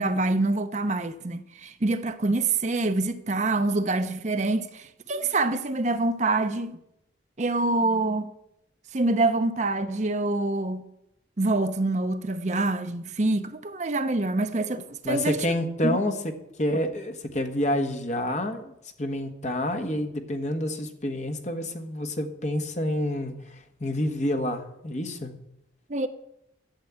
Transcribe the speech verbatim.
gravar e não voltar mais, né? Eu iria para conhecer, visitar uns lugares diferentes. E quem sabe se me der vontade, eu se me der vontade, eu volto numa outra viagem, fico, vou planejar melhor, mas parece que eu estou Mas você quer investindo. então, você quer, você quer viajar, experimentar, e aí dependendo da sua experiência, talvez você, você pensa em, em viver lá, é isso?